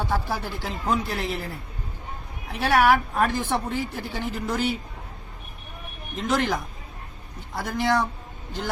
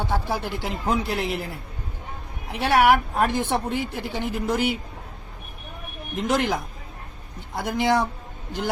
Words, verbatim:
तात्काळ त्या ठिकाणी फोन केले गेले नाही आणि गेल्या आठ आठ दिवसापूर्वी त्या ठिकाणी दिंडोरी दिंडोरीला आदरणीय